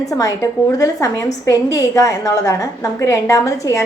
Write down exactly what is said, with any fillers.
ുമായിട്ട് കൂടുതൽ സമയം സ്പെൻഡ് ചെയ്യുക എന്നുള്ളതാണ് നമുക്ക് രണ്ടാമത് ചെയ്യാൻ